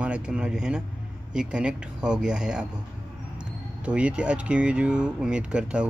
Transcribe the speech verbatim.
हमारा कैमरा जो है ना ये कनेक्ट हो गया है अब। तो ये थी आज की वीडियो, उम्मीद करता हूँ